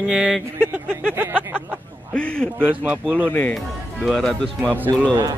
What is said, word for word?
Ngek. dua ratus lima puluh nih, dua ratus lima puluh.